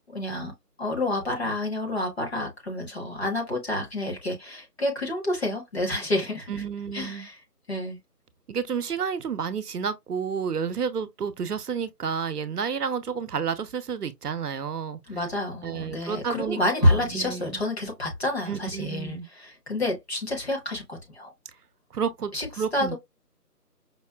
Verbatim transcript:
그냥 "어 일로 와 봐라. 그냥 일로 와 봐라." 그러면서 "안아 보자." 그냥 이렇게 그냥 그 정도세요. 네 사실. 음. 예. 이게 좀 시간이 좀 많이 지났고 연세도 또 드셨으니까 옛날이랑은 쪼금 달라졌을 수도 있잖아요. 맞아요. 네. 네. 그러다 그리고 많이 보니까 달라지셨어요. 네. 저는 계속 봤잖아요 사실. 음. 근데 진짜 쇠약하셨거든요. 그렇고 그렇군요. 식사도